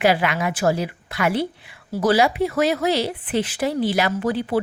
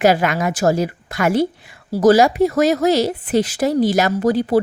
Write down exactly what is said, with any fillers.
রাঙা জলের ফালি গোলাপি হয়ে হয়ে শেষটায় নীলাম্বরী